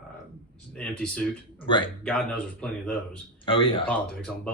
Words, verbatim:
uh, an empty suit. Right. God knows there's plenty of those. Oh yeah. In politics on both.